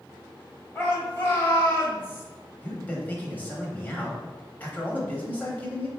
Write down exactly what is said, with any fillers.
Alphonse! You've been thinking of selling me out after all the business I've given you?